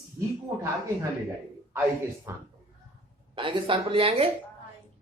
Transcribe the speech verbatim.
ही को उठा के यहां ले जाएंगे, आई के स्थान पर। आई के स्थान पर ले जाएंगे,